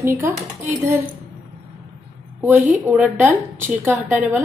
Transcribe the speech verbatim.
चटनी का इधर वही उड़द दाल छिलका हटाने वाला